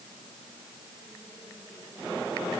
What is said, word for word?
(no speech)